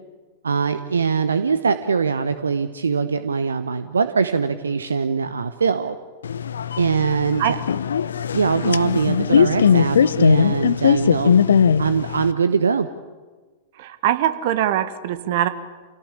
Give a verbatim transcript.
Uh, and I use that periodically to uh, get my uh, my blood pressure medication uh, filled. And I yeah, I'll go on the uh, the Please GoodRx scan your app, first item and and uh, place you it in know, the bag. I'm I'm good to go. I have GoodRx, but it's not